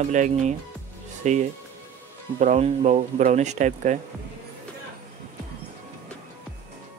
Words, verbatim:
Black नहीं है, सही है, ब्राउन ब्राउनिश टाइप का है।